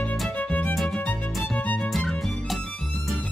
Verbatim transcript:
(no speech)